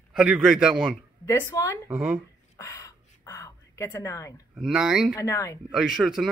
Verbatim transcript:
How do you grade that one? This one? Uh-huh. Oh, oh, gets a nine. A nine? A nine. Are you sure it's a nine?